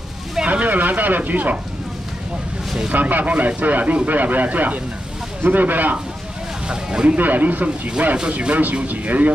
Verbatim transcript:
还没有拿到的举手。三百块来这啊，你有买啊？买啊？这啊？你买买啊？哦，你买啊？你算钱，我也做想要收钱的。